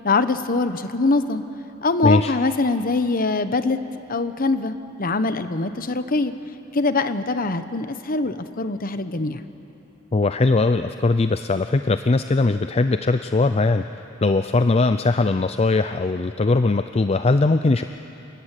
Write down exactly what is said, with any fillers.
لعرض الصور بشكل منظم، أو ماشي. مواقع مثلا زي بادلت أو كانفا لعمل ألبومات تشاركية. كده بقى المتابعة هتكون أسهل والأفكار متاحة للجميع. هو حلو أوي الأفكار دي، بس على فكرة في ناس كده مش بتحب تشارك صورها يعني، لو وفّرنا بقى مساحة للنصايح أو التجارب المكتوبة، هل ده ممكن يشجعهم